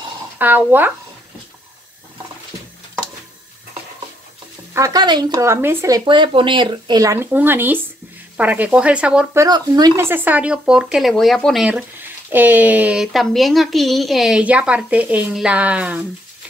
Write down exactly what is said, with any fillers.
agua. Acá dentro también se le puede poner el, un anís para que coja el sabor, pero no es necesario porque le voy a poner eh, también aquí, eh, ya aparte en la,